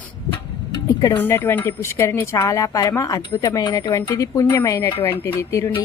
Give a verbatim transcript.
ఇక్కడ ఉన్నటువంటి పుష్కరిణి చాలా పరమ అద్భుతమైనటువంటిది, పుణ్యమైనటువంటిది. తిరుని